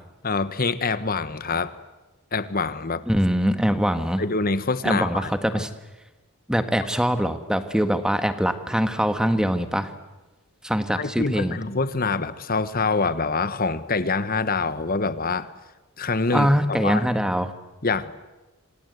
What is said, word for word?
เอ่อเพลงแอบหวังครับแอบหวังแบบอืมแอบหวังไปดูในโฆษณาแอบหวังว่าเขาจะมาแบบแอบชอบเหรอแบบฟิลแบบว่าแอบรักข้างเขาข้างเดียวอย่างงี้ปะฟังจากไม่ชื่อเพลงที่มันเป็นโฆษณาแบบเศร้าๆอ่ะแบบว่าของไก่ย่างห้าดาวว่าแบบว่าครั้งหนึ่อ่างแบบว่าไก่ย่างห้าดาวอยาก